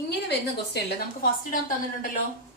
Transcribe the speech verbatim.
ഇങ്ങനെ വരുന്ന ക്വസ്റ്റ്യനില് നമുക്ക് ഫസ്റ്റ് ടേം തന്നിട്ടുണ്ടല്ലോ,